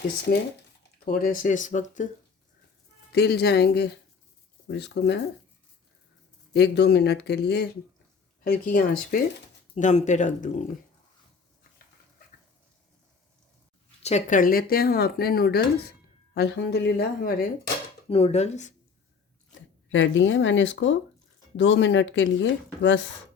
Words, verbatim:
इसमें थोड़े से इस वक्त तिल जाएंगे और इसको मैं एक दो मिनट के लिए हल्की आंच पे दम पे रख दूँगी। चेक कर लेते हैं हम अपने नूडल्स। अल्हम्दुलिल्लाह हमारे नूडल्स रेडी हैं। मैंने इसको दो मिनट के लिए बस